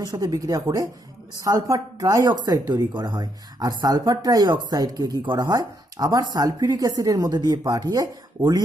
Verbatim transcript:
সাথে বিক্রিয়া করে সালফার ট্রাই অক্সাইড তৈরি করা হয়। আর সালফার ট্রাই অক্সাইডকে কি করা হয়, আবার সালফিউরিক অ্যাসিডের মধ্যে দিয়ে পাঠিয়ে ওলিয়া